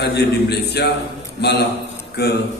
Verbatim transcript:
hadir di Malaysia malah ke